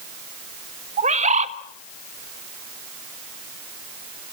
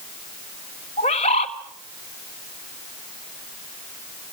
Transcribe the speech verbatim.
(no speech)